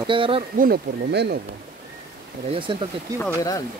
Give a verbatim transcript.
Hay que agarrar uno por lo menos, bro. Pero yo siento que aquí va a haber algo.